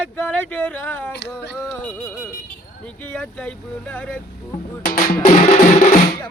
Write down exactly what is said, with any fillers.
கலட்டுறாங்கோ நீங்க என் தைப்பு கூப்பிட்டு